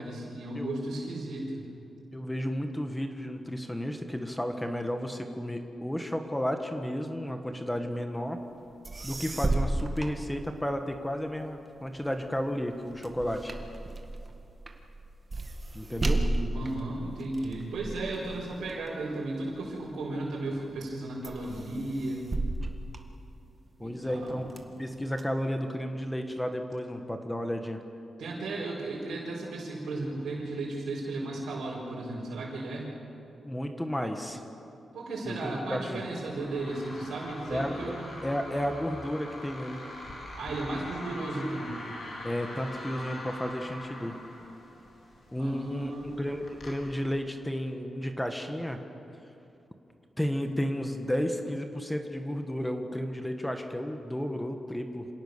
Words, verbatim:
assim, é um eu, gosto esquisito. Eu vejo muito vídeo de nutricionista que eles falam que é melhor você comer o chocolate mesmo, uma quantidade menor, do que fazer uma super receita para ela ter quase a mesma quantidade de caloria que o chocolate. Entendeu? Uhum, entendi. Pois é, eu tô nessa pegada aí também. Tudo que eu fico comendo também eu fico pesquisando a caloria. Pois é, então pesquisa a caloria do creme de leite lá depois, mano, pra tu dar uma olhadinha. Tem até, eu, eu queria até saber se, por exemplo, o creme de leite fez que ele é mais calórico, por exemplo. Será que ele é? Muito mais. Por que será? Qual a diferença dele, assim, tu sabe? É a, é, a, é a gordura que tem nele. Ah, ele é mais gorduroso. É, tanto que usam ele pra fazer chantilly. Um, um, um, creme, um creme de leite tem de caixinha, tem, tem uns dez, quinze por cento de gordura. O creme de leite eu acho que é o dobro ou o triplo.